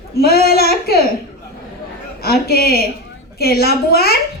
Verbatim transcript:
Melaka. Okey. Okey, Labuan